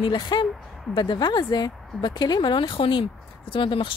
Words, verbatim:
נלחם בדבר הזה בכלים הלא נכונים. זאת אומרת, במחשב